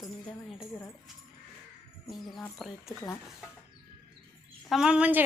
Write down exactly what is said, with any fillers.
கொஞ்சம் எடுக்கிறேன், மீதெல்லாம் அப்புறம் எடுத்துக்கலாம். தமிழ் முடிஞ்ச